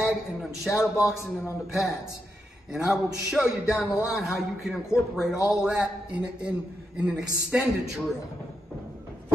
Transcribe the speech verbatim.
and on shadow boxing and on the pads. And I will show you down the line how you can incorporate all of that in, in, in an extended drill.